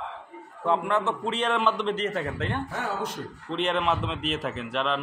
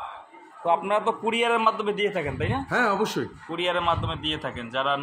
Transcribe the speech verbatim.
তো আপনারা তো কুরিয়ারের মাধ্যমে দিয়ে থাকেন তাই না? হ্যাঁ অবশ্যই কুরিয়ারের মাধ্যমে দিয়ে থাকেন যারা